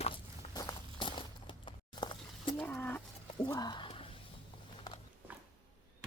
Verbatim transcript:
야, 우와.